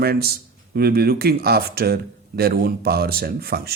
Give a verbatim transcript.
we will be looking after their own powers and functions.